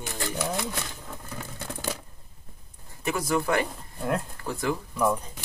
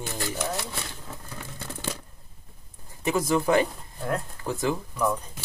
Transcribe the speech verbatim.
Thế con dâu vậy? Ừ. Con dâu? Màu.